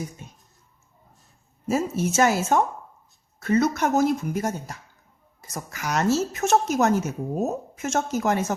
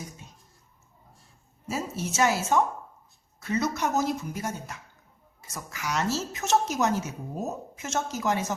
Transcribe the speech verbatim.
때는 이자에서 글루카곤이 분비가 된다. 그래서 간이 표적기관이 되고 표적기관에서